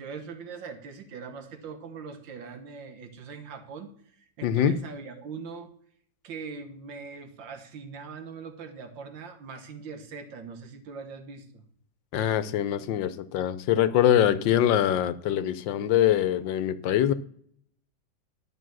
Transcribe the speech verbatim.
Yo después vine a saber que sí, que era más que todo como los que eran eh, hechos en Japón. Entonces Ujú. había uno que me fascinaba, no me lo perdía por nada, Mazinger Z, no sé si tú lo hayas visto. Ah, sí, Mazinger Z. Sí, recuerdo que aquí en la televisión de, de mi país